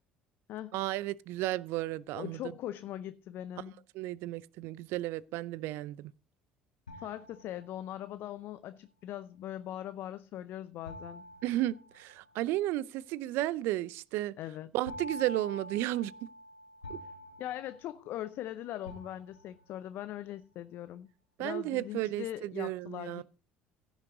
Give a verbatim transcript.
Ha, Aa evet, güzel bu arada, o çok anladım. hoşuma gitti benim. Anladım ne demek istediğini. Güzel, evet, ben de beğendim. Tarık da sevdi onu. Arabada onu açıp biraz böyle bağıra bağıra söylüyoruz bazen. Aleyna'nın sesi güzeldi işte. Evet. Bahtı güzel olmadı yavrum. Ya evet, çok örselediler onu bence sektörde. Ben öyle hissediyorum. Ben de Biraz hep öyle bilinçli hissediyorum yaptılar. ya.